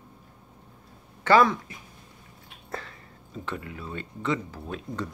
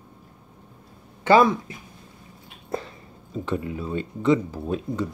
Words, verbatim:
Come. Good boy, good boy, good